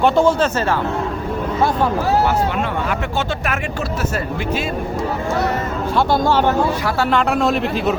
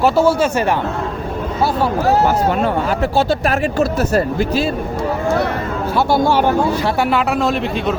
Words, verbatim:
কত বলতেছে দাম? পাঁচপান্ন। পাঁচপান্ন। আপনি কত টার্গেট করতেছেন বিক্রির? সাতান্ন আটান্ন। সাতান্ন আটান্ন হলে বিক্রি করবেন।